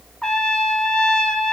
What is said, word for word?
(no speech)